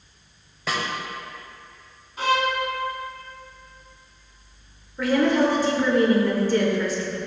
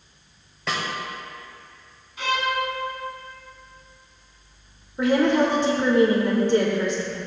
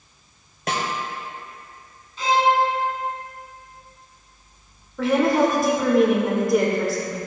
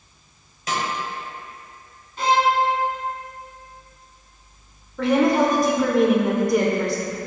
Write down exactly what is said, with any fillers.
For him, it held a deeper meaning than it did for his companion.